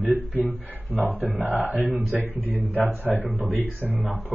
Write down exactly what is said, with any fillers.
bin, nach den äh, allen Insekten, die derzeit unterwegs sind, nach